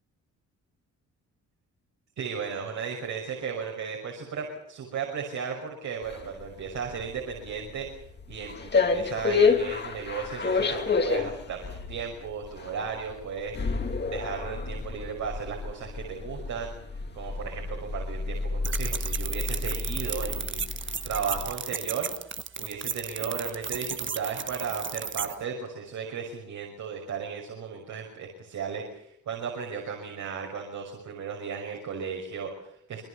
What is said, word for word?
Sí, bueno, es una diferencia que, bueno, que después supe, supe apreciar porque, bueno, cuando empiezas a ser independiente y, em- y Так, empiezas a dziękuję. tener tu negocio, entonces Proszę, bueno, puedes proszę. ajustar tus tiempos, tus horarios, puedes dejar tiempo libre para hacer las cosas que te gustan, como por ejemplo compartir tiempo con tus hijos. Si yo hubiese seguido en mi trabajo anterior, hubiese tenido realmente dificultades para ser parte del proceso de crecimiento, de estar en esos momentos espe- especiales cuando aprendió a caminar, cuando sus primeros días en el colegio, que